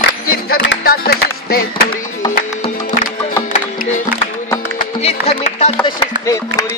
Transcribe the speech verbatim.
इथं मिठात शिजते तुरी, इथं मिठात शिजते तुरी.